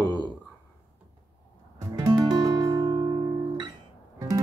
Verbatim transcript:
그